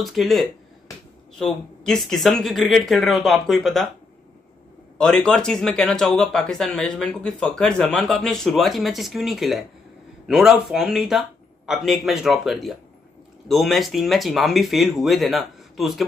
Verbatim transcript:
खेले। सो किस किस्म की क्रिकेट खेल रहे हो तो आपको ही पता। और एक और चीज मैं कहना चाहूंगा पाकिस्तान मैनेजमेंट को कि फखर जमान को आपने शुरुआती मैचेस क्यों नहीं खिलाए। नो डाउट फॉर्म नहीं था, आपने एक मैच ड्रॉप कर दिया, दो मैच तीन मैच इमाम भी फेल हुए थे ना, तो उसके